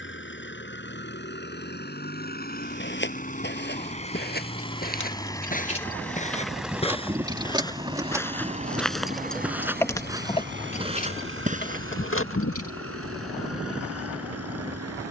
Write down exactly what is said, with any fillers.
(no speech)